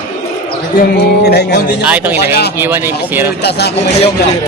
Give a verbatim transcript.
Yung inahingan. Ah, itong inahingan. Iwan na yung zero.